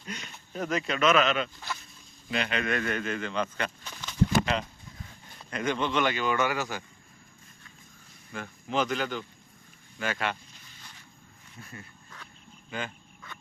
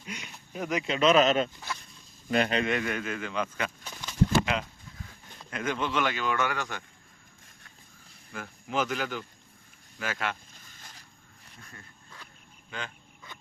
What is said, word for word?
দেখে ডরা আরো মাছ খা হ্যাঁ এই যে বগো লাগিব ডরে আছে মো দিলে দেও দেখা